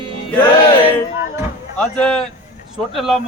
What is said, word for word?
आज छोटेला